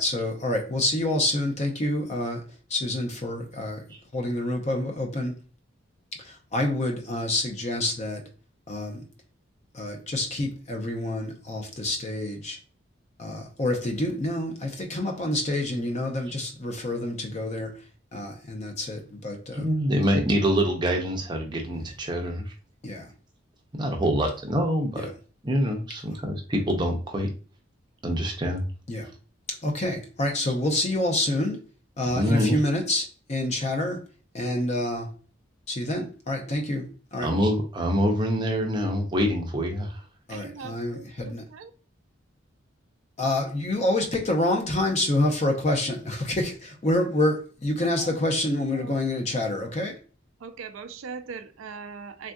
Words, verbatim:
So, all right, we'll see you all soon. Thank you, uh, Susan, for uh, holding the room open. I would uh, suggest that um, uh, just keep everyone off the stage. Uh, or if they do, no, if they come up on the stage and you know them, just refer them to go there, uh, and that's it. But uh, they might need a little guidance how to get into chatter. Yeah. Not a whole lot to know, but, yeah. you know, sometimes people don't quite understand. Yeah. Okay. All right. So we'll see you all soon uh, mm-hmm. in a few minutes in chatter, and uh, see you then. All right. Thank you. All right. I'm over, I'm over in there now waiting for you. All right. I'm heading in. Uh, you always pick the wrong time, Suha, for a question. Okay. We're, we're, you can ask the question when we're going into chatter. Okay? Okay. About chatter, uh, I